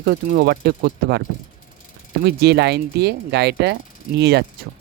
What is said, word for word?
তুমি ওভারটেক করতে পারবে। তুমি যে লাইন দিয়ে গাড়িটা নিয়ে যাচ্ছ